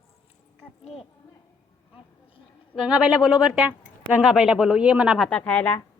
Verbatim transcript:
गंगाबाईला बोलो बरं, त्या गंगाबाईला बोलो, ये म्हणा भाता खायला.